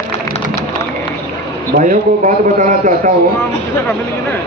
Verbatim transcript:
भाइयों को बात बताना चाहता हूँ।